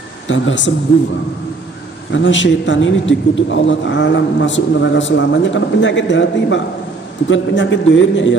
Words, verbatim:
tambah sembuh. Karena syaitan ini dikutuk Allah Ta'ala masuk neraka selamanya karena penyakit hati, Pak. Bukan penyakit dohirnya ya.